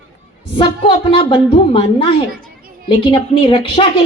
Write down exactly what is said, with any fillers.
सबको अपना बंधु मानना है, लेकिन अपनी रक्षा के